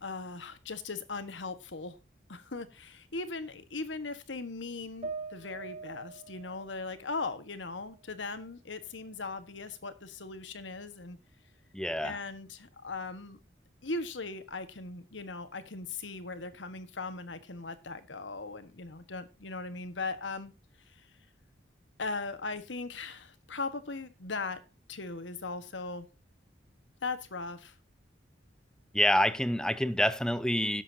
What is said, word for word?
uh, just as unhelpful. even even if they mean the very best, you know, they're like, oh, you know, to them it seems obvious what the solution is, and yeah, and um, usually I can, you know, I can see where they're coming from, and I can let that go, and you know, don't, you know what I mean? But um, uh, I think probably that too is also, that's rough. Yeah, I can I can definitely